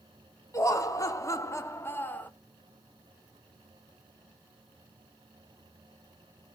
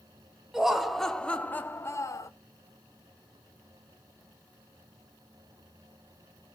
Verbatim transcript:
(no speech)